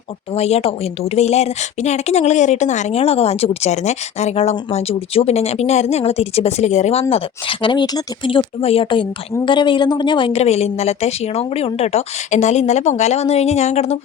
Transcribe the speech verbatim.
ഒട്ടും വയ്യാട്ടോ, എന്തോ ഒരു വെയിലായിരുന്നു. പിന്നെ ഇടയ്ക്ക് ഞങ്ങൾ കയറിയിട്ട് നാരങ്ങാവെള്ളമൊക്കെ വാങ്ങിച്ച് കുടിച്ചായിരുന്നേ. നാരങ്ങാവെള്ളം വാങ്ങിച്ച് കുടിച്ചു. പിന്നെ പിന്നെ ആയിരുന്നു ഞങ്ങൾ തിരിച്ച് ബസ്സിൽ കയറി വന്നത്. അങ്ങനെ വീട്ടിലെത്തിയപ്പോൾ എനിക്ക് ഒട്ടും വയ്യാട്ടോ, ഭയങ്കര വെയിലെന്ന് പറഞ്ഞാൽ ഭയങ്കര വെയിൽ. ഇന്നലത്തെ ക്ഷീണവും കൂടി ഉണ്ട് കേട്ടോ. എന്നാലും ഇന്നലെ പൊങ്കാല വന്നു കഴിഞ്ഞ് ഞാൻ കിടന്ന്